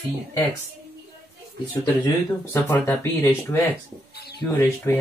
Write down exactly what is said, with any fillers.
Three x. सूत्र જોયું હતું સફળતા p rays two x q rays two